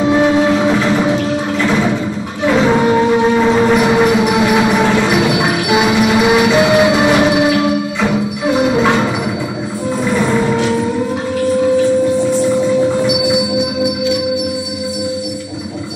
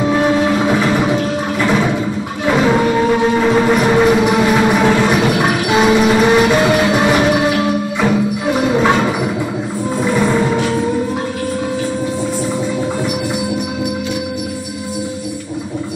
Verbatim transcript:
(no speech)